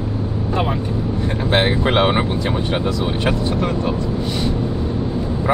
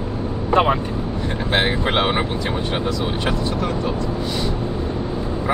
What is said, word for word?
davanti. Beh, quella noi puntiamo a girare da soli, cento centoventotto.